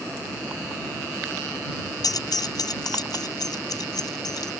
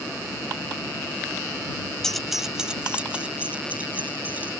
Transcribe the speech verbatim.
(no speech)